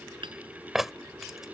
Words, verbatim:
(no speech)